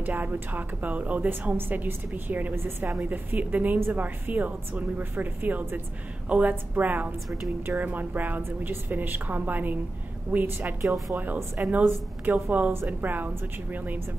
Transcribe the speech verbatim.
Dad would talk about, oh, this homestead used to be here and it was this family. The, fe the names of our fields, when we refer to fields, it's, oh, that's Browns. We're doing Durham on Browns, and we just finished combining wheat at Guilfoyles. And those Guilfoyles and Browns, which are real names of